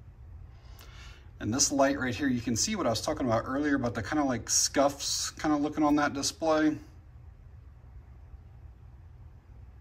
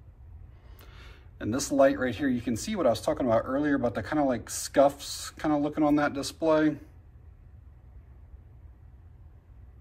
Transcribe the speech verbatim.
And this light right here, you can see what I was talking about earlier about the kind of like scuffs kind of looking on that display.